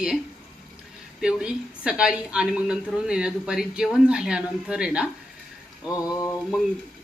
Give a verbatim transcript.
तेवढी सकाळी आणि मग नंतरून येण्या दुपारी जेवण झाल्यानंतर आहे ना मग